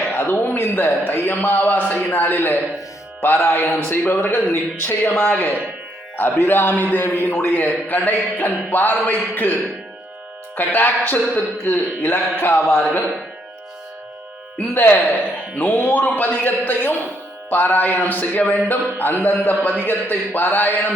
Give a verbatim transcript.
அதுவும் இந்த தை அமாவாசை நாளில் பாராயணம் செய்பவர்கள் நிச்சயமாக அபிராமி தேவியினுடைய கடைக்கண் பார்வைக்கு கட்டாட்சத்திற்கு இலக்காவார்கள். இந்த நூறு பதிகத்தையும் பாராயணம் செய்ய வேண்டும். அந்தந்த பதிகத்தை பாராயணம்